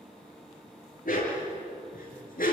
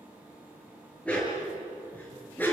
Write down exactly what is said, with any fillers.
(no speech)